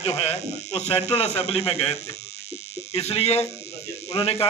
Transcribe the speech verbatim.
जो है वो सेंट्रल असेंबली में गए थे, इसलिए उन्होंने कहा